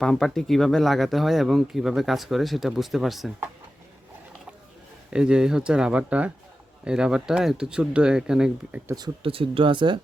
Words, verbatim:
পাম্পারটি কিভাবে লাগাতে হয় এবং কিভাবে কাজ করে সেটা বুঝতে পারছেন। এই যে এই হচ্ছে রাবারটা, এই রাবারটা একটু ছোট্ট, এখানে একটা ছোট্ট ছিদ্র আছে,